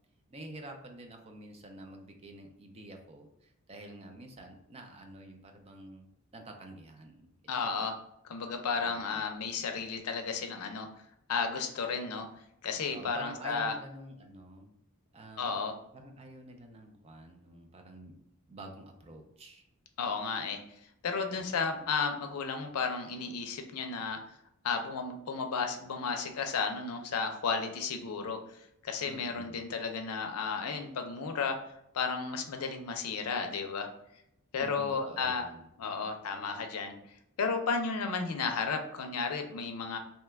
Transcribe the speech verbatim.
Nahihirapan din ako minsan na magbigay ng ideya ko dahil nga minsan naaano yung para bang natatanggihan, Oo, ganyan. kumbaga parang, ah, may sarili talaga silang ano, ah, gusto rin 'no? Kasi Oo, parang parang ayaw sa nila nung ano, ah, Oo. parang ayaw nila ng kuwan, nung parang bagong approach. Oo nga, eh. Pero dun sa, ah, magulang mo parang iniisip niya na, ah, buma bumabas bumase ka sa ano 'no, sa quality siguro. Kasi meron din Mm. talaga na, ah, ayun 'pag mura parang mas madaling masira, 'di ba? Mm, Pero, totoo ah yan. oo, tama ka diyan. Pero paano niyo naman hinaharap kunyari may mga